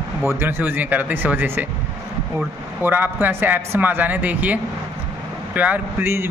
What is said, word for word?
बहुत दिनों से यूज़ नहीं कर रहा था इस वजह से। और और आपको यहाँ से ऐप्स में आ जाने देखिए। तो यार प्लीज़